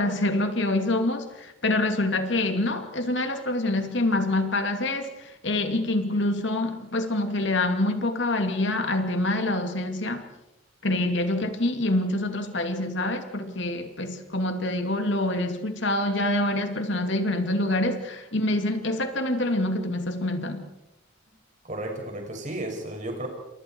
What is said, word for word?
ser lo que hoy somos, pero resulta que no, es una de las profesiones que más mal pagas es eh, y que incluso pues como que le da muy poca valía al tema de la docencia. Creería yo que aquí y en muchos otros países, ¿sabes? Porque, pues, como te digo, lo he escuchado ya de varias personas de diferentes lugares y me dicen exactamente lo mismo que tú me estás comentando. Correcto, correcto. Sí, es, yo creo